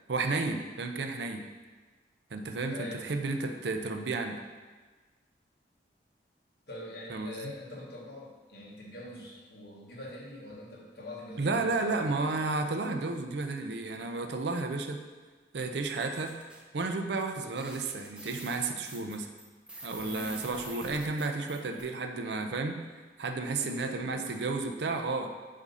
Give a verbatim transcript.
هو حنين، فاهم، كان حنين. فانت فاهم، فانت تحب ان انت ت- تربيه عندك. فاهم قصدي؟ آه، انت بتطلعه يعني تتجوز وتجيبها تاني، ولا انت بتطلعها تتجوز لا وتجيبها لا لا، ما هو انا هطلعها اتجوز وتجيبها تاني ليه؟ انا بطلعها يا باشا آه، تعيش حياتها، وانا اشوف بقى واحده صغيره لسه يعني تعيش معايا ست شهور مثلا، أو ولا سبع شهور ايا كان بقى، تعيش وقت قد ايه لحد ما فاهم، لحد ما احس انها تمام عايز تتجوز وبتاع اه.